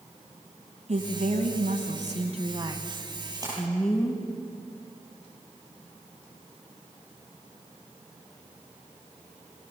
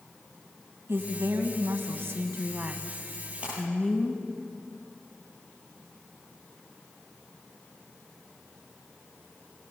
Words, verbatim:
His very muscles seemed to relax. And you?